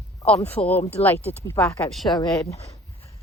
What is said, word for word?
on form, delighted to be back out showing.